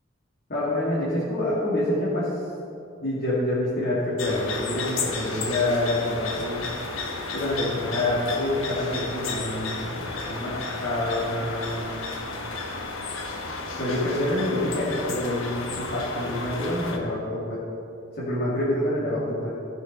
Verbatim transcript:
Kalau main Magic Six tuh aku biasanya pas di jam-jam istirahat kerja. Jadi pas jam kerja pulang tuh kita udah istirahat, aku kadang main di rumah. Uh, Sebagai kerja kan jadi kayak jam empat sampai lima itu kan ada waktu buat sebelum maghrib itu kan ada waktu buat